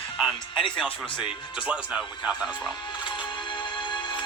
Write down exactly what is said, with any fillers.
And anything else you want to see, just let us know and we can have that as well.